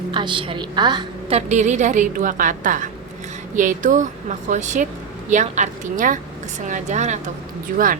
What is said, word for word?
Asy-Syariah terdiri dari dua kata, yaitu maqasid yang artinya kesengajaan atau tujuan,